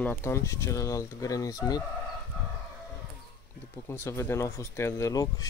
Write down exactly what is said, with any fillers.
Nathan și celălalt Granny Smith. După cum se vede, n-au fost tăiat deloc